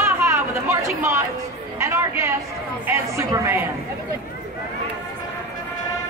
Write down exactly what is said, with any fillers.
Aha with the Marching Moths and our guest and Superman.